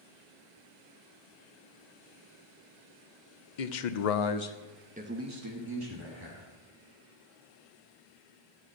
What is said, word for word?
It should rise at least an inch and a half.